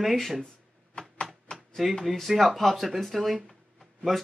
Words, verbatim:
animations. See, you see how it pops up instantly?